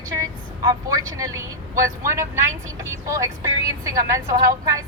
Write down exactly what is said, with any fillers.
Richards, unfortunately, was one of nineteen people experiencing a mental health crisis.